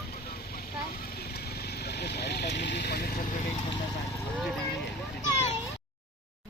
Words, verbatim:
काय